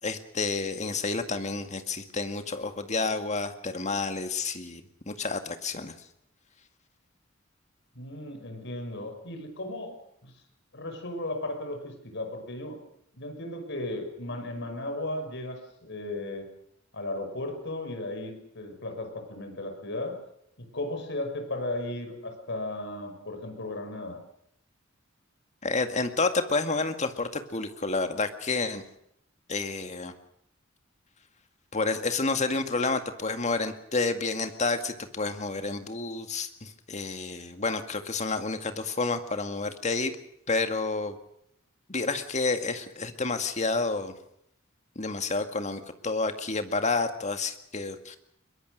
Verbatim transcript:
Este, en esa isla también existen muchos ojos de agua, termales y muchas atracciones. Mm, entiendo. ¿Y cómo resuelvo la parte logística? Porque yo, yo entiendo que Man- en Managua llegas eh, al aeropuerto y de ahí te desplazas fácilmente a la ciudad. ¿Y cómo se hace para ir hasta, por ejemplo, Granada? Eh, en todo te puedes mover en transporte público, la verdad que eh, por es- eso no sería un problema, te puedes mover en, te- bien en taxi, te puedes mover en bus, eh, bueno, creo que son las únicas dos formas para moverte ahí, pero vieras que es, es demasiado, demasiado económico, todo aquí es barato, así que